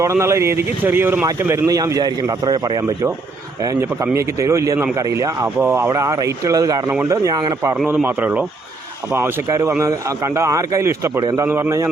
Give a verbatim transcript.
എന്നുള്ള രീതിക്ക് ചെറിയൊരു മാറ്റം വരുന്നു ഞാൻ വിചാരിക്കേണ്ട, അത്രേ പറയാൻ പറ്റുമോ. ഇനിയിപ്പോൾ കമ്മിയാക്കി തരുമോ ഇല്ലയെന്ന് നമുക്കറിയില്ല. അപ്പോൾ അവിടെ ആ റേറ്റ് ഉള്ളത് കാരണം കൊണ്ട് ഞാൻ അങ്ങനെ പറഞ്ഞത് മാത്രമേ ഉള്ളൂ. അപ്പോൾ ആവശ്യക്കാർ വന്ന് കണ്ടാൽ ആർക്കായാലും ഇഷ്ടപ്പെടും. എന്താണെന്ന് പറഞ്ഞു കഴിഞ്ഞാൽ